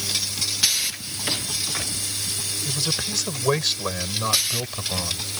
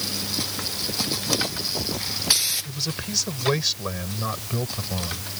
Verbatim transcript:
It was a piece of wasteland not built upon.